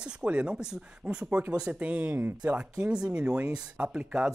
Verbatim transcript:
escolher, não preciso... Vamos supor que você tem, sei lá, quinze milhões aplicados